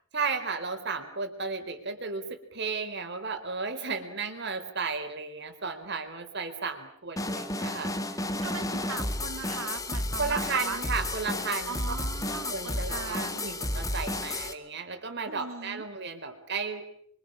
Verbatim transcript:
ใช่ค่ะ เรา สาม คนตอนเด็ก ๆ ก็จะรู้สึกเท่ไงว่าแบบ เอ๊ย ฉันนั่งมอไซค์ อะไรอย่างเงี้ย ซ้อนท้ายมอไซค์ สาม คน อะไรอย่างเงี้ยค่ะ ทำไมถึง สาม คนนะคะ หมายควาคนลมว่าะคแบับนว่า ค่ะ คนละคัน อ๋อ คนคนจะแบละคบว่าัน ขี่มอเตอร์ไซค์มา อะไรอย่างเงี้ย แล้วก็มาอือฮดรอปหน้าึ โรงเรียนแบบใกล้